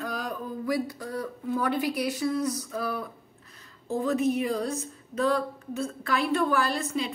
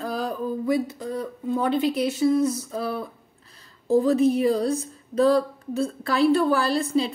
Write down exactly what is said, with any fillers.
uh, with uh, modifications uh, over the years, the, the kind of wireless network